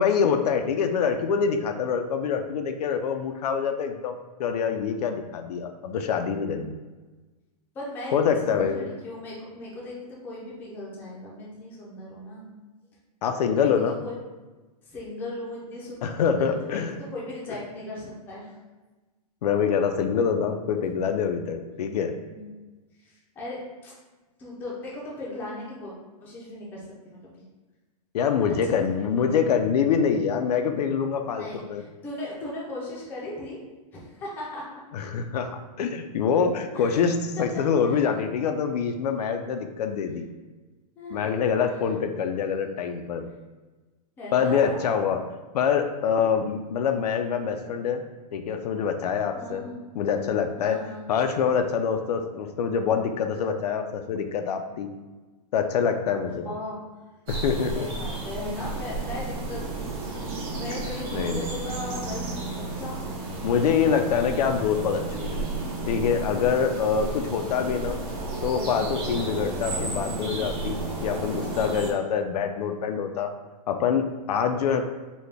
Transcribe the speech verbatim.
भाई ये होता है ठीक है, इसमें लड़की को नहीं दिखाता, लड़का भी लड़की को देख के लड़का मूड खराब हो जाता है एकदम, यार यार ये क्या दिखा दिया, अब तो शादी नहीं करनी। पर मैं हो सकता है भाई। क्यों, मेरे को मेरे को देख के तो कोई भी पिघल जाएगा, मैं इतनी सुंदर हूँ ना। आप सिंगल मेरे हो को ना? तो कोई, सिंगल हूँ, इतनी सुंदर हूँ तो मेरे को तो कोई भी रिजेक्ट नहीं कर सकता है। मैं भी कह रहा सिंगल होता हूँ, कोई पिघला नहीं अभी तक, ठीक है। हम्म, अरे तू तो, तेरे को तो पिघलाने की को- कोशिश भी नहीं कर सकती मैं कभी। यार मुझे अच्छी करनी, है। मुझे करनी भी नहीं यार, मैं क्यों पिघलूंगा फालतू नहीं, में। तूने तूने कोशिश करी थी। वो कोशिश सक्सेसफुल हो भी जाती ठीक है, तो बीच में मैग ने दिक्कत दे दी, मैग ने गलत फोन पिक कर लिया गलत टाइम पर। है पर ना। ये अच्छा हुआ। पर अ, मतलब मैं मैं बेस्ट फ्रेंड है ठीक है, उसने मुझे बचाया आपसे, हाँ मुझे अच्छा लगता है। हाँ हाँ। हर्ष मेरा बहुत अच्छा दोस्त है, उस- उसने मुझे बहुत दिक्कतों से बचाया, सच में दिक्कत आप थी, तो अच्छा लगता है मुझे। हाँ सही बात है है ना। मैं मैं दिक्कत, मैं तेरी नहीं नहीं, दिक्कतों का हल। अच्छा। मुझे ये लगता है ना कि आप दोस्त बहुत अच्छे हो ठीक है, अगर अ, कुछ होता भी ना तो फालतू सीन बिगड़ता, फिर बात हो जाती या अपन गुस्सा कर जाता है, बैड नोट पेंड होता, अपन आज जो है